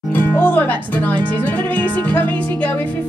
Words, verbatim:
all the way back to the nineties. With a bit of easy come, easy go if you